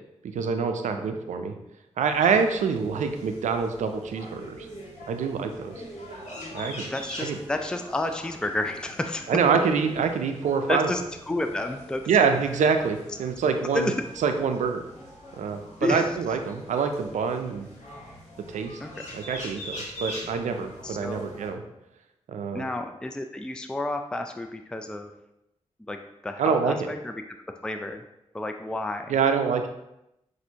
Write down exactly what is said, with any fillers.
because I know it's not good for me. I I actually like McDonald's double cheeseburgers. I do like those. I could That's I just could that's just a cheeseburger. That's I know, I could eat I could eat four or that's five of them. just two of them. That's Yeah, exactly, and it's like one it's like one burger. Uh, but I do like 'em. I like the bun and the taste. Okay. Like, I could eat those, but I never but I never So get 'em. Um, now, is it that you swore off fast food because of like the I health don't like it. aspect or because of the flavor? But like why? Yeah, I don't like it.